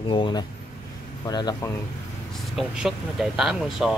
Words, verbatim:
nguồn này. Còn đây là phần con sút nó chạy tám con sò.